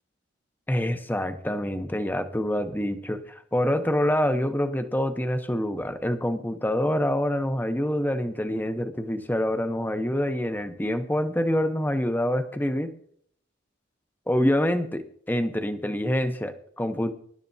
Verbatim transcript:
Exactamente, ya tú lo has dicho. Por otro lado, yo creo que todo tiene su lugar. El computador ahora nos ayuda, la inteligencia artificial ahora nos ayuda y en el tiempo anterior nos ayudaba a escribir. Obviamente, entre inteligencia, computador